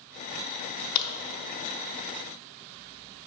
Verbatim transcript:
(no speech)